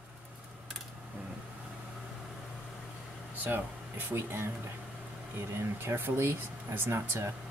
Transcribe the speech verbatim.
So, if we end it in carefully, as not to